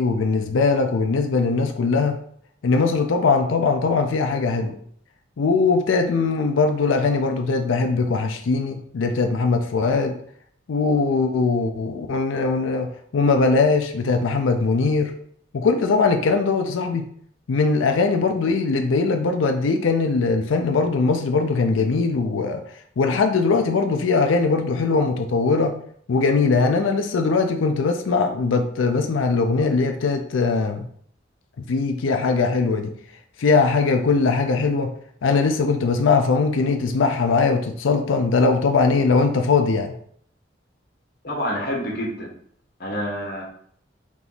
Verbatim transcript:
وبالنسبة لك وبالنسبة للناس كلها، ان مصر طبعا طبعا طبعا فيها حاجة حلوة. وبتاعت م- برضو الأغاني برضو بتاعت بحبك وحشتيني اللي بتاعت محمد فؤاد، و... ون- ون- وما بلاش بتاعت محمد منير. وكل طبعا الكلام دوت يا صاحبي من الأغاني برضو إيه اللي تبين لك برضو قد إيه كان ال- الفن برضو المصري برضو كان جميل، و... ولحد دلوقتي برضو فيها أغاني برضو حلوة متطورة وجميلة. يعني أنا لسه دلوقتي كنت بسمع بت... بسمع الأغنية اللي هي بتاعت فيك يا حاجة حلوة دي، فيها حاجة كل حاجة حلوة. أنا لسه كنت بسمعها، فممكن إيه تسمعها معايا وتتسلطن، ده لو طبعا إيه لو أنت فاضي يعني. طبعا احب جدا. انا